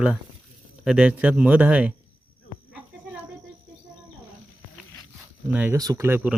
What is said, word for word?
त्याच्यात मध आहे नाही का, सुकलाय पूर्ण.